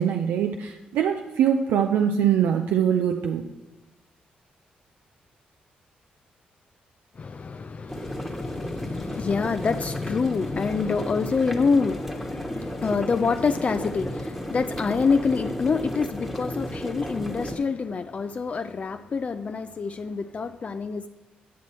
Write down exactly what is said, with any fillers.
Chennai, right? There are few problems in uh, Tiruvallur too. Yeah, that's true. And uh, also, you know, uh, the water scarcity. That's ironically, you know, it is because of heavy industrial demand. Also, a rapid urbanization without planning is